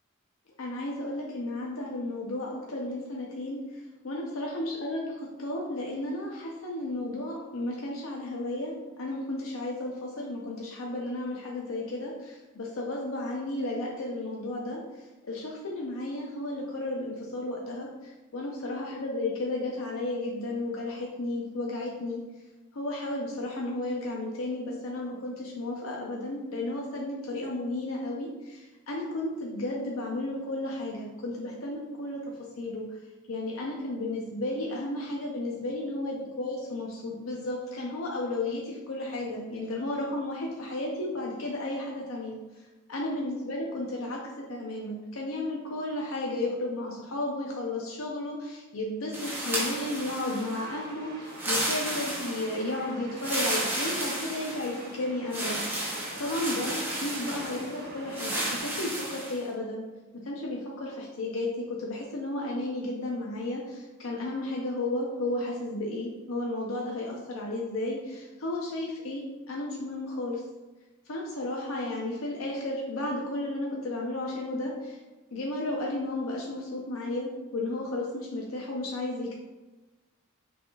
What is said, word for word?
أنا عايزة أقول لك إن عدّى على الموضوع أكتر من سنتين، وأنا بصراحة مش قادرة أتخطاه، لإن أنا حاسة إن الموضوع ما كانش على هواية، أنا ما كنتش عايزة أنفصل، ما كنتش حابة إن أنا أعمل حاجة زي كده، بس غصب عني لجأت للموضوع ده. الشخص اللي معايا هو اللي قرر الانفصال وقتها، وأنا بصراحة حاجة زي كده جات عليَّ جدًا وجرحتني، وجعتني. هو حاول بصراحة إن هو يرجع من تاني، بس أنا ما كنتش موافقة أبدًا، لإن هو سابني بطريقة مهينة أوي. أنا كنت بجد باعمل له كل حاجة، كنت باهتم بكل تفاصيله، يعني أنا كان بالنسبة لي أهم حاجة بالنسبة لي إن هو يبقى كويس ومبسوط، بالضبط، كان هو أولويتي في كل حاجة، يعني كان هو رقم واحد في حياتي وبعد كده أي حاجة تانية. أنا بالنسبة له كنت العكس تمامًا، كان يعمل كل حاجة، يخرج مع صحابه، يخلّص شغله، يتبسط، ينام، يقعد مع أهله، يسافر، ي يقعد يتفرج على أفلام، وبعد كده يرجع يفتكرني أنا بس. طبعًا ده مش بقى هيفضل كل حاجة، ما كانش بيفكّر فيّا أبدًا، ما كانش بيفكّر في احتياجاتي، كنت باحس إن هو أناني جدًا معايا، كان أهم حاجة هو، هو حاسس بإيه، هو الموضوع ده هيأثّر عليه إزاي، هو شايف إيه، أنا مش مهم خالص. فأنا بصراحة يعني في الآخر بعد كل اللي أنا كنت باعمله عشانه ده، جه مرّة وقال لي إن هو ما بقاش مبسوط معايا، وإن هو خلاص مش مرتاح ومش عايز يك